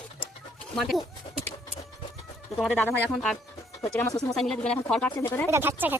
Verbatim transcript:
তো তোমাদের দাদা ভাই এখন আর হচ্ছে আমার শ্বশুর মশাই মিলে দুজন এখন খড় কাটছে ভেতরে।